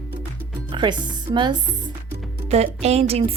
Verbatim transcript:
Christmas. The ending